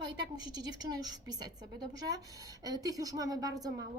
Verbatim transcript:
to i tak musicie dziewczyny już wpisać sobie, dobrze? Tych już mamy bardzo mało.